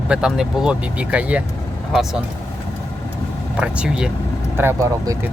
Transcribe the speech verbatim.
Би там не було, бібіка є, газ он працює, треба робити.